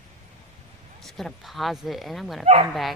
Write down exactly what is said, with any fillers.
Just going to pause it and I'm going to come back.